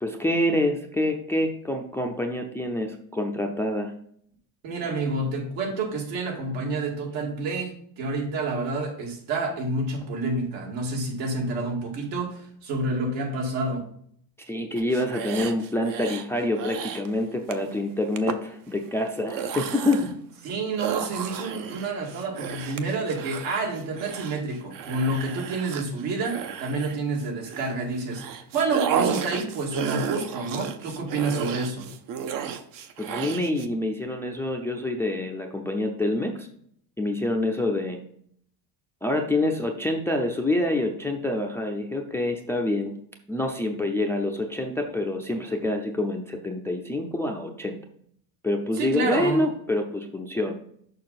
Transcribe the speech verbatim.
Pues, ¿qué eres? ¿Qué qué com compañía tienes contratada? Mira, amigo, te cuento que estoy en la compañía de Total Play, que ahorita la verdad está en mucha polémica. No sé si te has enterado un poquito sobre lo que ha pasado. Sí, que ya ibas a tener un plan tarifario prácticamente para tu internet de casa. Sí, no, se me hizo una gatada porque primero de que, ah, el internet simétrico, con lo que tú tienes de subida, también lo tienes de descarga, y dices, bueno, eso está ahí, pues son justo, ¿no? ¿Tú qué opinas sobre eso? Pues a mí me me hicieron eso, yo soy de la compañía Telmex, y me hicieron eso de, ahora tienes ochenta de subida y ochenta de bajada. Y dije: "Okey, está bien". No siempre llega a los ochenta, pero siempre se queda así como en setenta y cinco a ochenta. Pero, pues, Sí, digo: claro. "Bueno", pero, pues, funciona.